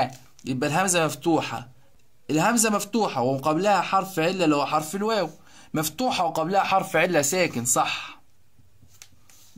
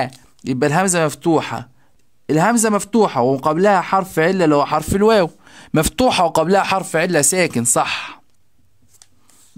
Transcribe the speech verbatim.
يبقى الهمزة مفتوحة، الهمزة مفتوحة وقبلها حرف علة اللي هو حرف الواو، مفتوحة وقبلها حرف علة ساكن، صح.